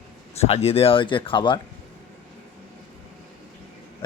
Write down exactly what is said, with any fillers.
সাজিয়ে দেওয়া হয়েছে খাবার।